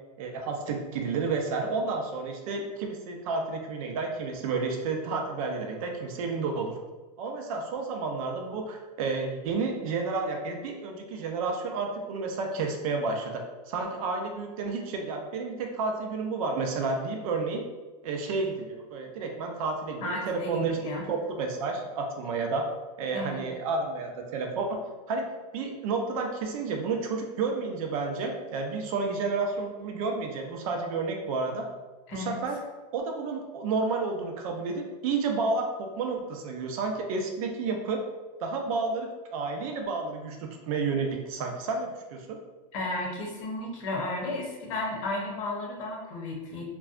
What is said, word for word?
e, hasta gidilir vesaire. Ondan sonra işte kimisi tatile köyüne gider, kimisi böyle işte tatil belgelerine gider, kimisi evinde olur. Ama mesela son zamanlarda bu e, yeni jenerasyon, yani bir önceki jenerasyon artık bunu mesela kesmeye başladı. Sanki aile büyüklerinin hiç, yani benim bir tek tatil günüm bu var mesela deyip örneğin e, şeye gidiliyor. Böyle direktmen tatile gidiyor. Telefonda işte toplu mesaj atılmaya da e, hani aramaya da telefon. Hani bir noktadan kesince bunu çocuk görmeyince bence, yani bir sonraki jenerasyon bunu görmeyecek. Bu sadece bir örnek bu arada. Bu sefer o da bunun normal olduğunu kabul edip iyice bağlar kopma noktasına gidiyor. Sanki eskideki yapı daha bağları, aileyle bağları güçlü tutmaya yönelikti sanki. Sen ne düşünüyorsun? Ee, kesinlikle öyle. Eskiden aile bağları daha kuvvetliydi.